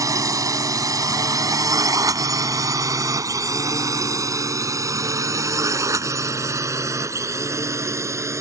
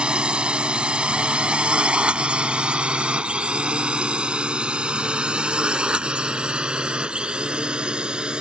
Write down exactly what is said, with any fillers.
(no speech)